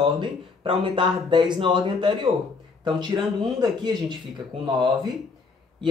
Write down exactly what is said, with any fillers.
ordem para aumentar dez na ordem anterior. Então, tirando um daqui, a gente fica com nove.